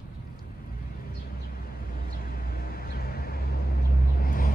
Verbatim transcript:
(no speech)